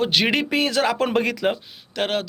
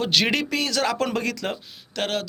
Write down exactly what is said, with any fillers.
G D P जर आपण बघितलं तर